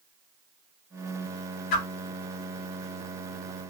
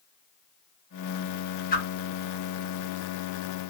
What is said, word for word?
(no speech)